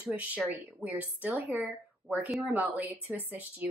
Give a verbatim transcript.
to assure you, we are still here working remotely to assist you